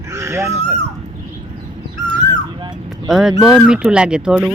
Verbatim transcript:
હવે બહુ મીઠું લાગે થોડું